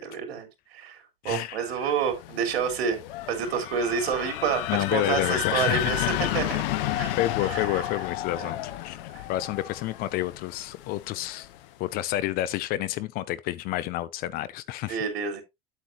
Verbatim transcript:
É verdade. Bom, mas eu vou deixar você fazer tuas coisas aí, só vim pra, pra Não, te contar beleza, essa história aí mesmo. Foi boa, foi boa, foi boa esse assunto. Próximo, depois você me conta aí outros, outros, outras séries dessa diferente, você me conta aí pra gente imaginar outros cenários. Beleza.